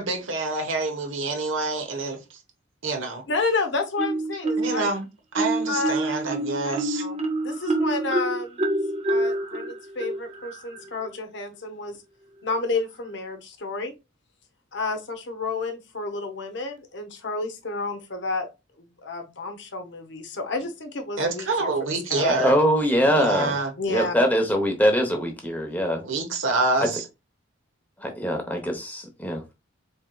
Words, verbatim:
a big fan of the Harry movie anyway, and if, you know. No, no, no, that's what I'm saying. You know, I understand, I guess. This is when um, uh, Brendan's favorite person, Scarlett Johansson, was nominated for Marriage Story. Uh, Saoirse Ronan for Little Women, and Charlize Theron for that uh, Bombshell movie. So I just think it was. It's kind of a weak year. Oh yeah. yeah, yeah. Yep, that is a weak. That is a week year. Yeah, weak sauce. I think, I, yeah, I guess. Yeah.